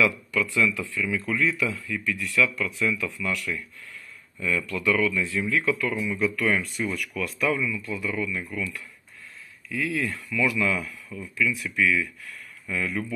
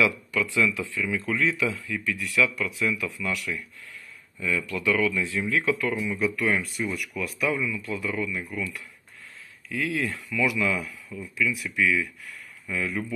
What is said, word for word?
пятьдесят процентов фермикулита и пятьдесят процентов нашей э, плодородной земли, которую мы готовим. Ссылочку оставлю на плодородный грунт. И можно, в принципе, э, любой